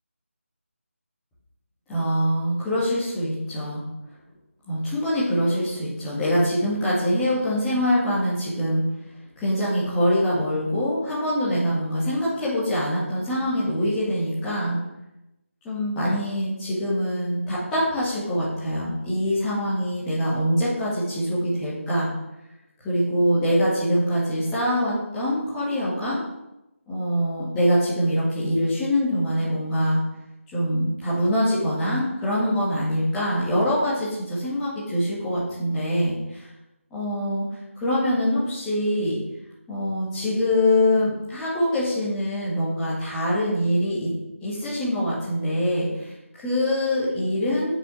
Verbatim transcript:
어 그러실 수 있죠. 어 충분히 그러실 수 있죠. 내가 지금까지 해 오던 생활과는 지금 굉장히 거리가 멀고 한 번도 내가 뭔가 생각해 보지 않았던 상황에 놓이게 되니까 좀 많이 지금은 답답하실 것 같아요. '이 상황이 내가 언제까지 지속이 될까?' 그리고 '내가 지금까지 쌓아왔던 커리어가 어 내가 지금 이렇게 일을 쉬는 동안에 뭔가 좀 다 무너지거나 그러는 건 아닐까?' 여러 가지 진짜 생각이 드실 것 같은데 어 그러면은 혹시 어 지금 하고 계시는 뭔가 다른 일이 있 있으신 것 같은데 그 일은